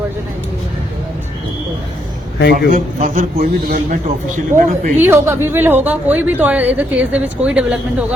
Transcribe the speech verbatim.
Thank you. Further ਕੋਈ ਵੀ development officially ਮੈਨੂੰ ਭੇਜ ਹੀ ਹੋਗਾ, ਵੀ ਵਿਲ ਹੋਗਾ, ਕੋਈ ਵੀ ਤੁਹਾਡੇ ਇਸ ਕੇਸ ਦੇ ਵਿੱਚ ਕੋਈ ਡਿਵੈਲਪਮੈਂਟ ਹੋਗਾ